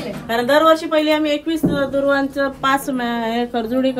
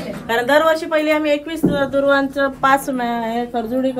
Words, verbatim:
कारण दरवर्षी पहिले आम्ही एकवीस दुर्वांचं पाच खरजुडी